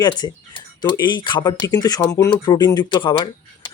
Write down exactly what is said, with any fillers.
ঠিক আছে। তো এই খাবারটি কিন্তু সম্পূর্ণ প্রোটিনযুক্ত খাবার।